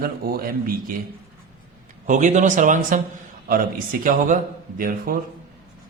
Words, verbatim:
O M B के हो गए दोनों सर्वांग सम। और अब इससे क्या होगा, देयरफॉर